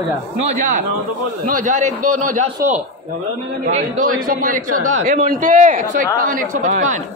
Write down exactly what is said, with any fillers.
नौ हजार नौ हजार एक दो नौ हजार सौ एक दो एक सौ पाँच एक सौ दस एक सौ इक्यावन एक सौ पचपन